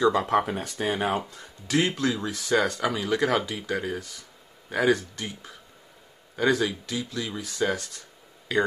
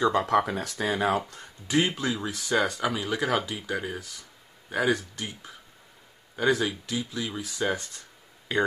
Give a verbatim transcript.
by popping that stand out. Deeply recessed. I mean, look at how deep that is. That is deep. That is a deeply recessed